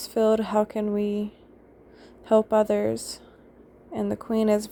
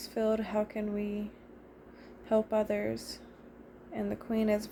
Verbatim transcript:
filled, how can we help others? And the Queen is